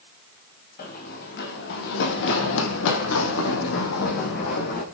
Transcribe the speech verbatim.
(no speech)